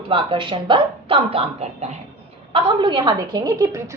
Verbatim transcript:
गुरुत्वाकर्षण बल कम काम करता है। अब हम लोग यहाँ देखेंगे कि पृथ्वी